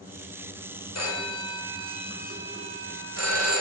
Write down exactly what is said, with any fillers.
(no speech)